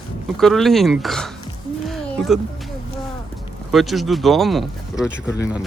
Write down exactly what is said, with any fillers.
Ну, Каролінка. Ні, я хочу додому. Хочеш додому? Коротше, Кароліна